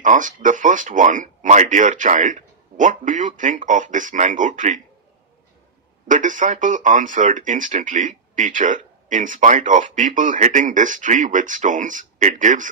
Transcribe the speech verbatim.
asked the first one, "My dear child, what do you think of this mango tree?" The disciple answered instantly, "Teacher, in spite of people hitting this tree with stones, it gives